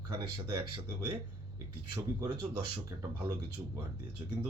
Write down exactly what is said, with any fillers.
খানের সাথে একসাথে হয়ে একটি ছবি করেছো, দর্শককে একটা ভালো কিছু উপহার দিয়েছো, কিন্তু